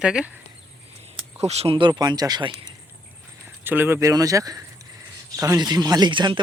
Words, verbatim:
থাকে, খুব সুন্দর পান চাষ হয়। চলো এবার বেরোনো যাক, কারণ যদি মালিক জানতে